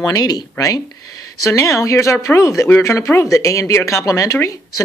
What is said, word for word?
one eighty, right? So now here's our proof that we were trying to prove that A and B are complementary. So